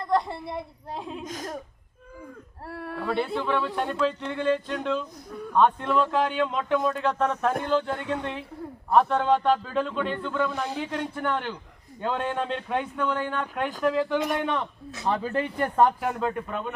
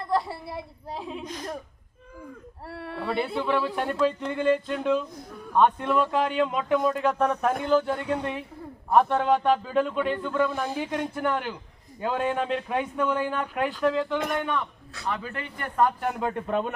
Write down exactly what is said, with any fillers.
కాబట్టి యేసుప్రభు చనిపోయి తిరిగి లేచిండు. ఆ శిలువ కార్యం మొట్టమొదటిగా తన తండ్రిలో జరిగింది. ఆ తర్వాత బిడ్డలు కూడా యేసుప్రభుని అంగీకరించినారు. ఎవరైనా మీరు క్రైస్తవులైనా క్రైస్తవేతరులైనా ఆ బిడ్డ ఇచ్చే సాక్ష్యాన్ని బట్టి ప్రభు